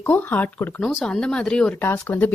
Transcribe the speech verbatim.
க்கும் ஹார்ட் கொடுக்கணும். ஸோ அந்த மாதிரி ஒரு டாஸ்க் வந்து